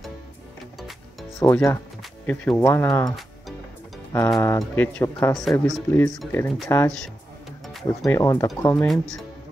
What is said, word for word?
So yeah, if you wanna uh, get your car service, please get in touch with me on the comment.